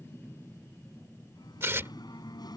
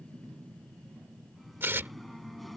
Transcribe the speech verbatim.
(no speech)